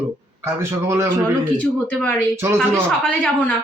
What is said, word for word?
কালকে সকালে আমরা কিছু হতে পারে, কালকে সকালে যাব না।